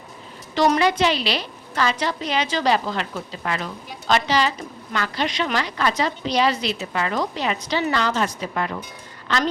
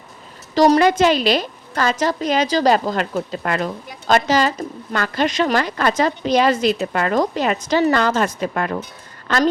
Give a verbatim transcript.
তোমরা চাইলে কাঁচা পেঁয়াজও ব্যবহার করতে পারো, অর্থাৎ মাখার সময় কাঁচা পেঁয়াজ দিতে পারো, পেঁয়াজটা না ভাজতে পারো। আমি